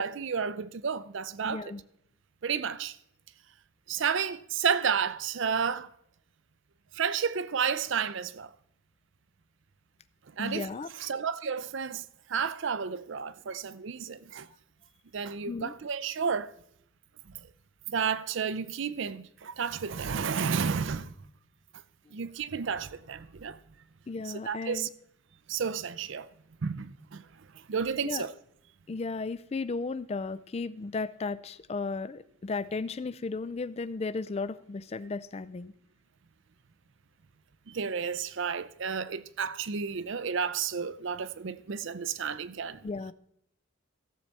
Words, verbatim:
I think you are good to go. That's about Yeah. it, pretty much. So having said that, uh, friendship requires time as well. And if Yeah. some of your friends have traveled abroad for some reason, then you got to ensure that uh, you keep in touch with them. You keep in touch with them, you know? So Yeah. that And is so essential. Don't you think yeah. so? Yeah, if we don't uh, keep that touch or the attention, if we don't give, then there is a lot of misunderstanding. There is, right. Uh, it actually, you know, erupts a lot of mi- misunderstanding can Yeah.